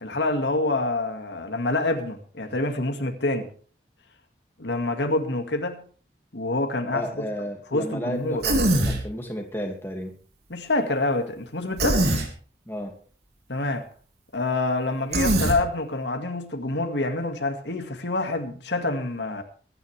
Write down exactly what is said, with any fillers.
الحلقة اللي هو لما لقى ابنه، يعني تقريبا في الموسم الثاني، لما جابوا ابنه كده وهو كان قاعد في اه وسط آه، في وسط لما لقى ابنه الجمهور. كان كان في الموسم الثالث تقريبا. مش فاكر قوي، في الموسم الثالث. اه تمام. آه لما جه يسطا لقى ابنه كانوا قاعدين وسط الجمهور بيعملوا مش عارف ايه، ففي واحد شتم